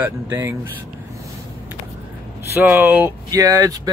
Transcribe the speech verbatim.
certain things. So yeah, it's been